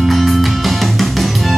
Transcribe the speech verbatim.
(no speech)